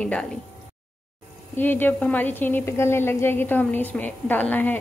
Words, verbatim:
डाली। ये जब हमारी चीनी पिघलने लग जाएगी तो हमने इसमें डालना है